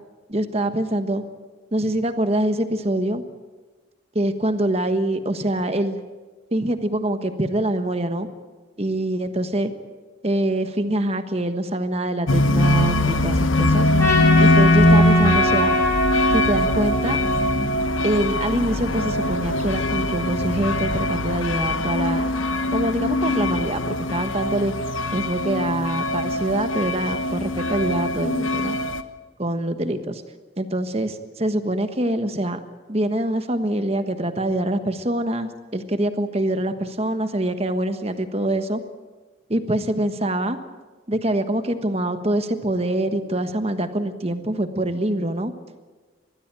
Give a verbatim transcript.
yo estaba pensando, no sé si te acuerdas de ese episodio, que es cuando Lai, o sea, él finge tipo como que pierde la memoria, ¿no? Y entonces eh, finge, ajá, que él no sabe nada de la Death Note y todas esas cosas. Entonces yo estaba pensando, o sea, si te das cuenta, él al inicio pues se suponía que era como que un buen sujeto tratando de ayudar para, como digamos, por la humanidad, porque estaban dándole enfoque a, para la ciudad, pero era con respecto a ayudar a todo el mundo, ¿no? Con los delitos. Entonces se supone que él, o sea, viene de una familia que trata de ayudar a las personas, él quería como que ayudar a las personas, sabía que era bueno estudiante y todo eso, y pues se pensaba de que había como que tomado todo ese poder y toda esa maldad con el tiempo fue por el libro, ¿no?